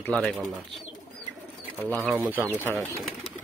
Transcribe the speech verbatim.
Hayvanlar. Allah hamımızı canlı sağ olsun.